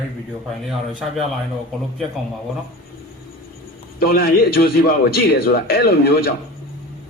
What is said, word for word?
video file လေးကတော့ရှားပြလာရင်တော့အကုန်လုံးပြက်ကုန်ပါဘောနော်တော်လန်ရေးအကျိုးစီးပွားကိုကြည့်တယ်ဆိုတာအဲ့လိုမျိုးကြောင့်